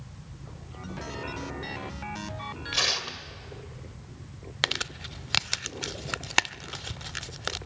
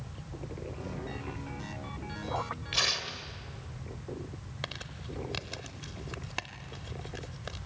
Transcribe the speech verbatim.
(no speech)